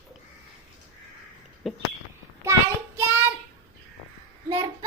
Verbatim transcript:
കളിക്കാൻ